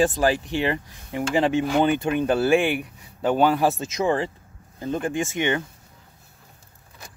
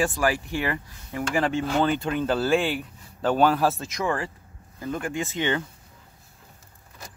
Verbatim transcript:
test light here, and we're gonna be monitoring the leg that one has the short. And look at this here.